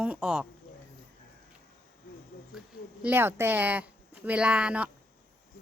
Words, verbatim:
มองออกแล้วแต่เวลาเนาะ